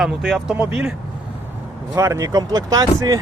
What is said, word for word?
Глянутий автомобіль в гарній комплектації.